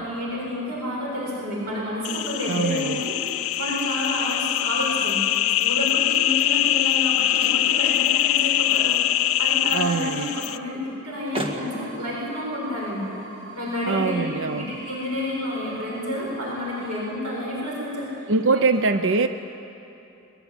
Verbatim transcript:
ఏంటంటే ఇంకా బాగా తెలుస్తుంది. మన మనసులో ఒక దగ్గర అనేది మనం చాలా ఆలోచి ఆలోచిస్తాం. స్కూల్లో కూడా చిన్న చిన్న పిల్లలు కాబట్టి కొంచెం వెంటనే ఫ్రెండ్స్ అయిపోతారు. అది కాదు అవునండి. ఇక్కడ ఫ్రెండ్స్ లైఫ్‌లో ఉంటారండి. నన్నడిగితే అవునండి. అవును. బీటెక్ ఇంజినీరింగ్‌లో ఫ్రెండ్స్ వాళ్ళు మనకి ఎంత లైఫ్ లెసన్స్ ఇంకోటేంటంటే